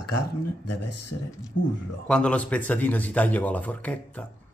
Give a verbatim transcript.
La carne deve essere burro. Quando lo spezzatino si taglia con la forchetta,